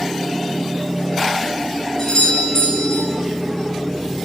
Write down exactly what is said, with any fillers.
(no speech)